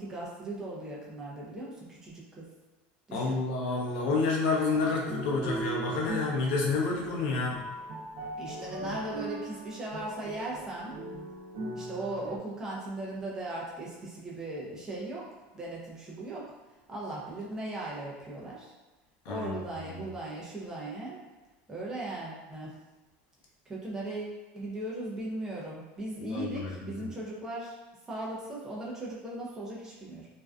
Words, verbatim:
Gastrit oldu yakınlarda, biliyor musun? Küçücük kız. Düşün. Allah Allah. on yaşında kız ne kadar kötü olacak ya. Bakın ya, midesine kötü konu ya. İşte nerede böyle pis bir şey varsa yersen, işte o okul kantinlerinde de artık eskisi gibi şey yok. Denetim şu bu yok. Allah bilir ne yağla yapıyorlar. Oradan ye, buradan ye, şuradan ye. Öyle yani. Kötü, nereye gidiyoruz bilmiyorum. Biz iyiydik. Bizim çocuklar sağlıksız. Onların çocukları nasıl olacak hiç bilmiyorum.